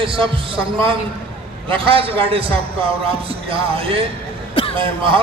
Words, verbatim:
सब सम्मान रखा गाड़े साहब का और आप यहाँ आए। मैं